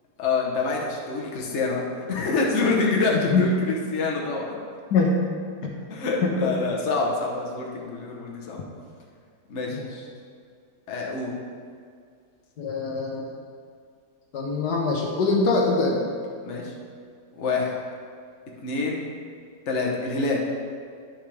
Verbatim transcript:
اه انت بقى تقول كريستيانو. سبورتنج ده عشان تقول كريستيانو طبعا. لا لا صعب صعب، سبورتنج وليفربول دي صعب. ماشي. ماشي. آه، قول. آه، استنى ماشي، قول انت تبدأ انت. ماشي. واحد اتنين تلاتة، الهلال.